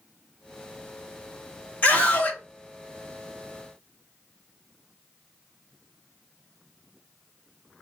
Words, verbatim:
(no speech)